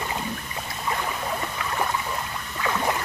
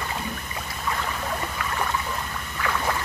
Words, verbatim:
(no speech)